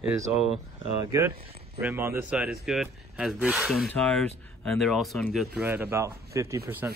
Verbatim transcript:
is all uh, good. Rim on this side is good, has Bridgestone tires, and they're also in good thread, about fifty percent